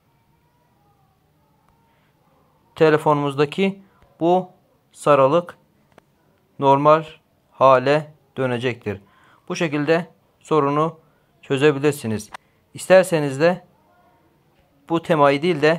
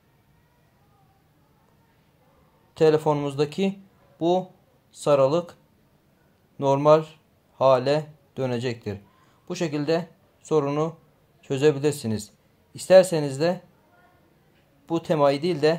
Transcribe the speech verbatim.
telefonumuzdaki bu sarılık normal hale dönecektir. Bu şekilde sorunu çözebilirsiniz. İsterseniz de bu temayı değil de